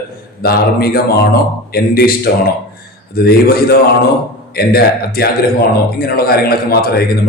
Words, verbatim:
ധാർമ്മികമാണോ, എൻ്റെ ഇഷ്ടമാണോ, അത് ദൈവഹിതമാണോ, എൻ്റെ അത്യാഗ്രഹമാണോ, ഇങ്ങനെയുള്ള കാര്യങ്ങളൊക്കെ മാത്രമായിരിക്കും നമ്മൾ